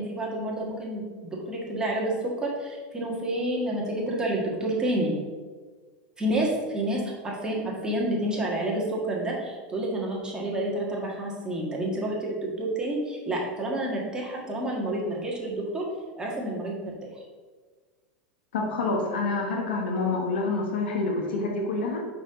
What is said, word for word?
في بعض المرضى ممكن الدكتور يكتب لها علاج السكر فين وفين لمّا تيجي ترجع للدكتور تاني. في ناس في ناس حرفيًا، حرفيًا بتمشي على علاج السكر ده تقول لِك أنا ماشية عليه بقى لي تلاتة، أربعة، خمس سنين، طب أنتِ رُحتِ للدكتور تاني؟ لأ، طالما أنا مرتاحة، طالما المريض ما رجعش للدكتور اعرفي إن المريض مرتاح. طب خلاص أنا هارجع لماما أقول لها النصايح اللي قُلتيها دي كلّها